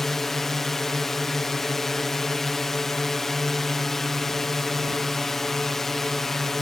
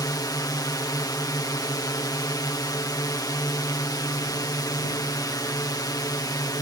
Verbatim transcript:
(no speech)